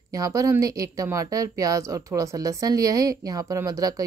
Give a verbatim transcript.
यहाँ पर हमने एक टमाटर, प्याज और थोड़ा सा लहसुन लिया है। यहाँ पर हम अदरक का